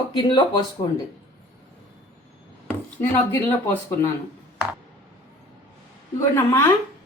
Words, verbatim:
ఒక గిన్నెలో పోసుకోండి. నేను ఒక గిన్నెలో పోసుకున్నాను. ఇదిగోండమ్మా,